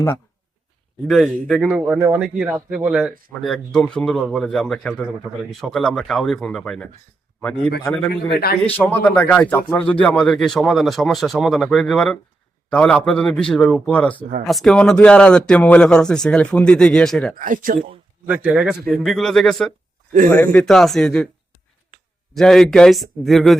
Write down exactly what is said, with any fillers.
না এটাই এটা কিন্তু মানে অনেকেই রাত্রে বলে মানে একদম সুন্দরভাবে বলে যে আমরা খেলতে যাবো সকালে, সকালে আমরা কাউরে ফোন পাই না। মানে এই সমাধানটা গাইছে, আপনারা যদি আমাদেরকে এই সমাধানটা সমস্যার সমাধান করে দিতে পারেন তাহলে আপনার জন্য বিশেষভাবে উপহার আছে। আজকে মনে দুই আড়াই হাজার টাকা মোবাইলে খরচ হয়েছে খালি ফোন দিতে গিয়ে সেটা। আচ্ছা এমবি গুলো যে গেছে এমবি তো আছে। যাই হোক গাইস, দীর্ঘ